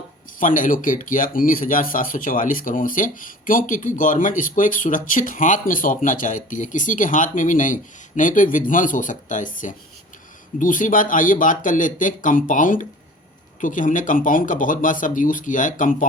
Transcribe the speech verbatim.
Fund allocate किया उन्नीस हज़ार सात सौ चवालीस करोड़ से। क्यों? क्योंकि गवर्नमेंट इसको एक सुरक्षित हाथ में सौंपना चाहती है, किसी के हाथ में भी नहीं, नहीं तो ये विध्वंस हो सकता है इससे। दूसरी बात, आइए बात कर लेते हैं कंपाउंड, क्योंकि हमने कंपाउंड का बहुत बार शब्द यूज़ किया है। कंपाउंड